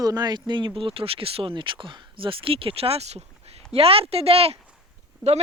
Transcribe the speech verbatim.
Навіть нині було трошки сонечко. За скільки часу? Яр, ти де? До мене.